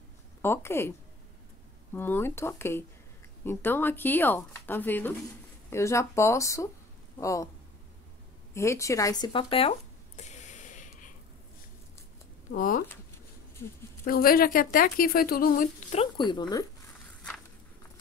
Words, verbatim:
ok. Muito ok. Então, aqui, ó, tá vendo? Eu já posso, ó, retirar esse papel. Ó. Então, veja que até aqui foi tudo muito tranquilo, né?